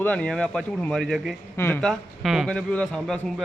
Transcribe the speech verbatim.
ਉਹਦਾ ਨਹੀਂ ਐਵੇਂ ਆਪਾਂ ਝੂਠ ਮਾਰੀ ਜਾ ਕੇ ਦਿੱਤਾ ਉਹ ਕਹਿੰਦੇ ਵੀ ਉਹਦਾ ਸਾਂਭਿਆ ਸੂੰਭਿਆ